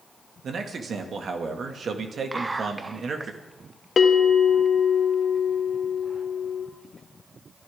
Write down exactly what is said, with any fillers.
The next example, however, shall be taken from an inter